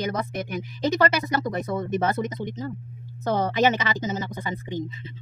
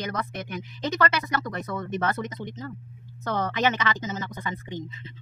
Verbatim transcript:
basket, and eighty-four pesos lang to guys. So, diba, sulit na sulit lang. So, ayan, may kahati na naman ako sa sunscreen.